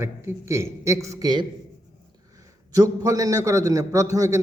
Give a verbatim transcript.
একটি কে এক্স কে যোগফল নির্ণয় করার জন্য প্রথমে কিন্তু